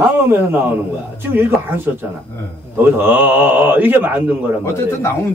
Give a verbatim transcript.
다음에서 나오는 거야. 지금 이거 안 썼잖아. 네. 거기서 이렇게 만든 거란 말이야. 어쨌든 나오면